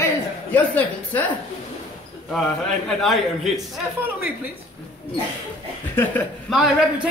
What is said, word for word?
And your servant, sir. Uh, and, and I am his. Uh, follow me, please. My reputation.